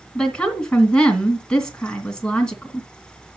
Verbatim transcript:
But coming from them, this cry was logical.